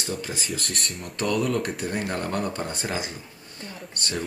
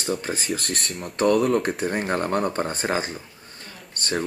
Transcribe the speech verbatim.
Esto preciosísimo. Todo lo que te venga a la mano para hacer, hazlo. Claro que sí.